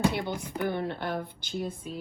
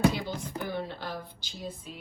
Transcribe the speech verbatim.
tablespoon of chia seeds.